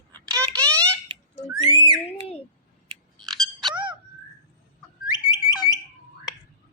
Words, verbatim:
Baby.